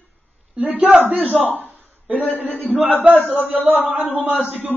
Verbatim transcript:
l'écart des gens. Et Ibn Abbas, radiallahu anhuma, c'est que